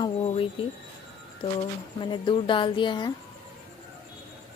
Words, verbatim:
वो हो गई थी, तो मैंने दूध डाल दिया है।